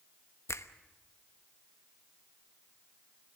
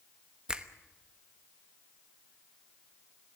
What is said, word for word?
(no speech)